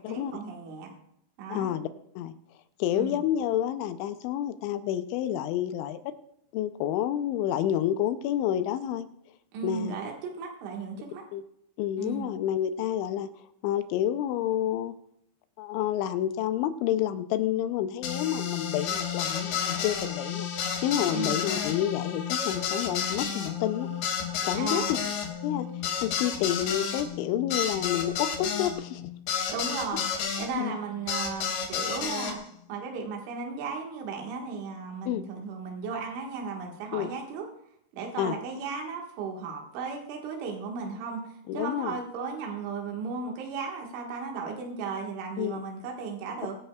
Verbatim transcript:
thấy nó hoàn toàn nhẹ, đó. Ờ, đúng rồi, kiểu, Ừm. giống như á là đa số người ta vì cái lợi lợi ích, ưm, của lợi nhuận của cái người đó thôi, mà Ừm, lợi ích trước mắt, lợi nhuận trước mắt. ừm, ừm, đúng Ừm. rồi, mà người ta, gọi là, ờ, kiểu, ơ, ờ, làm cho mất đi lòng tin nữa. Mình thấy nếu mà mình bị một lần á, mình chưa từng bị nha, nếu mà mình bị lại Ừm. như vậy thì chắc mình sẽ, gọi là, mất lòng tin á, cảm giác À. mình thấy, a, mình chi tiền cái, kiểu như là, mình uất ức á. Đúng rồi, cho nên là Ừm. mình, ờ, kiểu là, ngoài cái việc mà xem đánh giá giống như bạn á, thì, à, mình Ừm. thường thường mình vô ăn á nha, là mình sẽ hỏi Ừm. giá trước để coi là À. cái giá nó phù hợp với cái túi tiền của mình hông, chứ Đúng hông rồi. thôi cỡ nhầm người mình mua một cái giá mà, sao ta, nó đội trên trời thì làm gì mà Ừm. mình có tiền trả được.